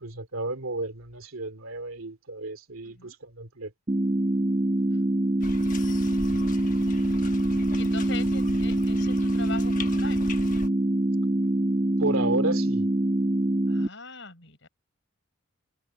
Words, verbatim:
pues acabo de moverme a una ciudad nueva y todavía estoy buscando empleo. Ujú. Y entonces ese, e- ese es tu trabajo full time. Por ahora sí. Ah, mira.